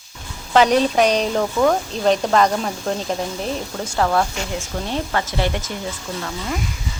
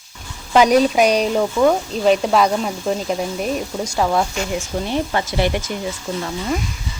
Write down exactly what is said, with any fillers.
పల్లీలు ఫ్రై అయ్యేలోపు ఇవైతే బాగా మగ్గిపోయినాయి కదండి. ఇప్పుడు స్టవ్ ఆఫ్ చేసేసుకుని పచ్చడి అయితే చేసేసుకుందాము.